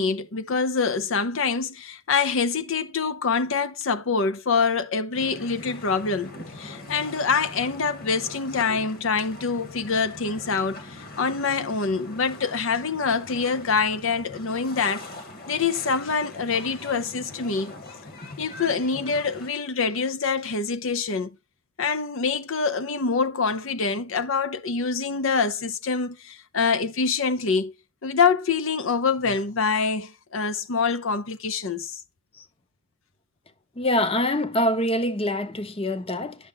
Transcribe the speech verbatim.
need because uh, sometimes I hesitate to contact support for every little problem, and I end up wasting time trying to figure things out on my own. But having a clear guide and knowing that there is someone ready to assist me if needed will reduce that hesitation and make uh, me more confident about using the system uh, efficiently without feeling overwhelmed by uh, small complications. Yeah, I'm uh, really glad to hear that